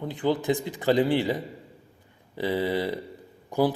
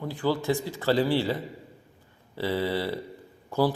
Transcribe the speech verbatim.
on iki volt tespit kalemi ile e, kontrol